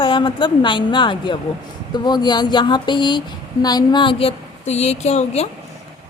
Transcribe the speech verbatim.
आया मतलब नाइन में आ गया वो, तो वो यहाँ पे ही नाइन में आ गया, तो ये क्या हो गया